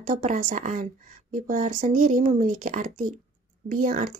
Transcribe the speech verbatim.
atau perasaan. Bipolar sendiri memiliki arti. Bi yang arti